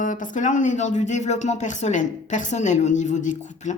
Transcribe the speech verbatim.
Euh, parce que là, on est dans du développement personnel, personnel au niveau des couples. Hein.